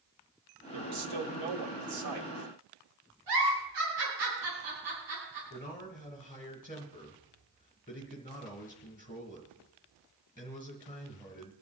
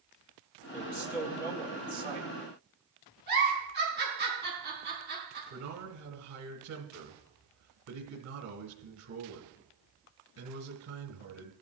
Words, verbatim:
There was still no one in sight. Bernard had a higher temper, but he could not always control it, and was a kind-hearted